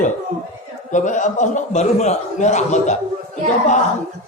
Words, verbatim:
Bapak apa baru merah mata. Itu apa?